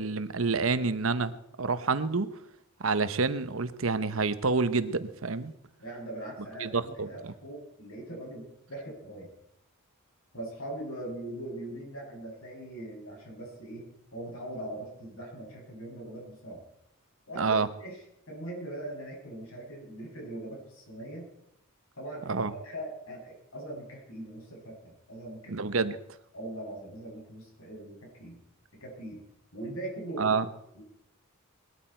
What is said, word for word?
اللي مقلقاني ان انا اروح عنده، علشان قلت يعني هيطول جدا، فاهم؟ لا ده بالعكس، في انا ضغط ساعتها وبتاع. فوق لقيت الراجل داخل ورايا. فاصحابي بقى بيقولوا بيقولوا لي لا ده تلاقي عشان بس ايه، هو متعود على ضغط الزحمه وشاف انه بيعمل وجبات بسرعه. وانا قلت اه. ماشي. فالمهم بدانا ناكل ومش عارف ايه، بنفرد الوجبات في الصينيه. طبعا اه. الفرخه أنا- اصغر من كف ايدي، نص الفرخه اصغر من كف ده ايدي بجد. بجد. اه والله العظيم اصغر من نص كف ايدي، كف ايدي، والباقي كله اه.